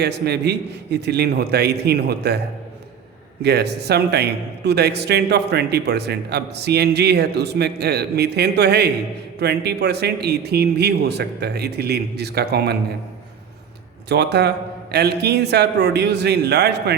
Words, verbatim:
Gas में भी ethylene होता है, इथीन होता है gas some time to the extent of twenty percent. अब सी एन जी है तो उसमें मीथेन तो है ही, ट्वेंटी परसेंट इथीन भी हो सकता है, इथिलीन जिसका कॉमन है। चौथा, alkenes are produced in large